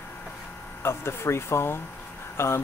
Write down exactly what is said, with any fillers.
of the free phone. Um,